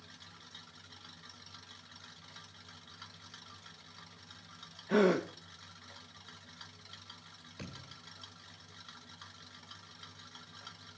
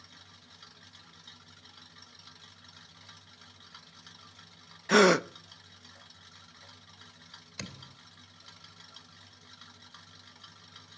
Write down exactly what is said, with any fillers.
(no speech)